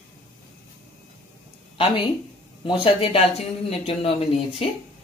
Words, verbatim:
আমি মশলা দিয়ে ডাল চিংড়ির জন্য আমি নিয়েছি